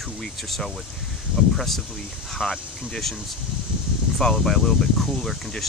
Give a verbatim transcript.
two weeks or so with oppressively hot conditions, followed by a little bit cooler conditions.